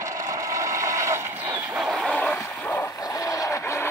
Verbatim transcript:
(no speech)